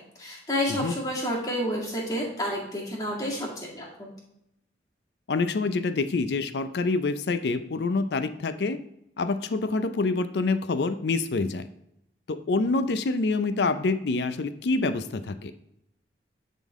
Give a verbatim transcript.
তাই হু, হু। সবসময় সরকারি ওয়েবসাইটে তারিখ দেখে নেওয়াটাই সবচেয়ে নিরাপদ। অনেক সময় যেটা দেখি যে সরকারি ওয়েবসাইটে পুরনো তারিখ থাকে, আবার ছোটখাটো পরিবর্তনের খবর মিস হয়ে যায়। তো অন্য দেশের নিয়মিত আপডেট নিয়ে আসলে কি ব্যবস্থা থাকে?